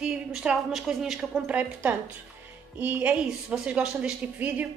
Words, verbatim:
e mostrar algumas coisinhas que eu comprei, portanto. E é isso, se vocês gostam deste tipo de vídeo,